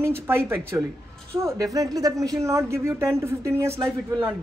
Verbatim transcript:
inch pipe actually. So definitely that machine will not give you ten to fifteen years life, it will not give.